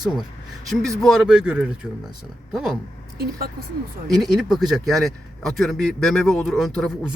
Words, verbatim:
var. Şimdi biz bu arabaya göre öğretiyorum ben sana. Tamam mı? İnip bakmasını mı söylüyorsun? İn, inip bakacak. Yani atıyorum bir B M W olur, ön tarafı uzun.